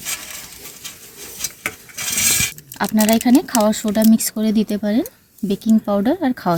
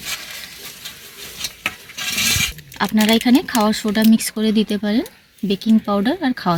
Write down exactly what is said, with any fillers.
আপনারা এখানে খাওয়ার সোডা মিক্স করে দিতে পারেন, বেকিং পাউডার আর খাওয়া